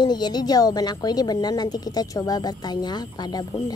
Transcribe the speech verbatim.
Ini jadi jawaban aku ini benar. Nanti kita coba bertanya pada Bunda.